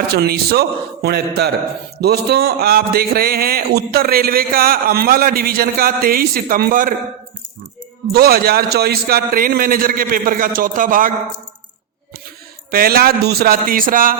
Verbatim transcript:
उन्नीस सौ उनहत्तर। दोस्तों आप देख रहे हैं उत्तर रेलवे का अंबाला डिवीजन का तेईस सितंबर दो हज़ार चौबीस का ट्रेन मैनेजर के पेपर का चौथा भाग, पहला, दूसरा, तीसरा